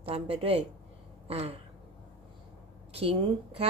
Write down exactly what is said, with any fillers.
ตามไปด้วยอ่าขิงข่า